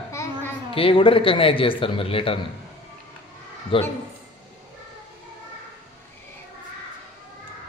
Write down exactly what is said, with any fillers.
కే కూడా రికగ్నైజ్ చేస్తారు మీరు లెటర్ని. గుడ్.